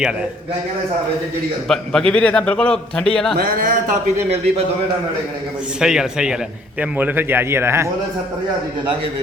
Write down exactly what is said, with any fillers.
ਗੱਲ ਹੈ ਗਾਈਆਂ ਦੇ ਹਿਸਾਬ ਵਿੱਚ ਜਿਹੜੀ ਗੱਲ ਬਾਕੀ ਵੀਰੇ ਤਾਂ ਬਿਲਕੁਲ ਠੰਡੀ ਹੈ ਨਾ ਮੈਂ ਨਾ ਥਾਪੀ ਤੇ ਮਿਲਦੀ ਪਰ ਦੋਵੇਂ ਟਾਈਮ ਨੇੜੇ ਕਣੇਗੇ ਬਾਈ ਸਹੀ ਗੱਲ ਸਹੀ ਗੱਲ ਹੈ ਤੇ ਮੁੱਲ ਫਿਰ ਜਾਇਜ਼ ਹੀ ਹੈ ਮੁੱਲ ਸੱਤਰ ਹਜ਼ਾਰ ਦੀ ਦੇ ਦਾਂਗੇ